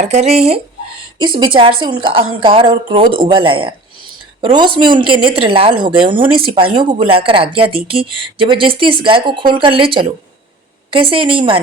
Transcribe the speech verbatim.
कर रहे हैं। इस विचार से उनका अहंकार और क्रोध उबल आया। रोष में उनके नेत्र लाल हो गए। उन्होंने सिपाहियों को बुलाकर आज्ञा दी कि जबरदस्ती इस गाय को खोलकर ले चलो। कैसे नहीं माने